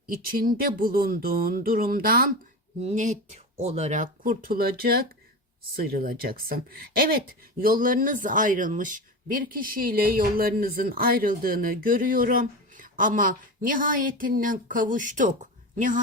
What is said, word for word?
içinde bulunduğun durumdan net olarak kurtulacak, sıyrılacaksın. Evet, yollarınız ayrılmış. Bir kişiyle yollarınızın ayrıldığını görüyorum. Ama nihayetinden kavuştuk. Nihayet